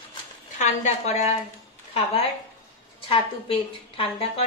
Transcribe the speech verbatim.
ঠান্ডা করার খাবার, ছাতু পেট ঠান্ডা করে।